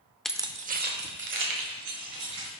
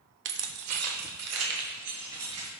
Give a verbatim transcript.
(no speech)